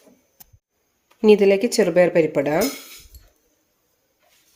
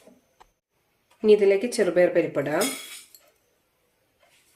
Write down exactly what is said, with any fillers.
ഇനി ഇതിലേക്ക് ചെറുപയർ പരിപ്പിടാം.